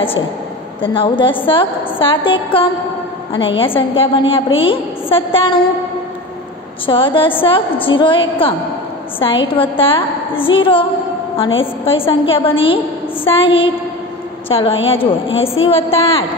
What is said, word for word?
છે તો નવ દશક સાત એકમ અને અહીંયા સંખ્યા બની આપણી સત્તાણું. છ દશક જીરો એકમ સાહીઠ વત્તા ઝીરો અને કઈ સંખ્યા બની સાહીઠ. ચાલો અહીંયા જુઓ એંસી વત્તા આઠ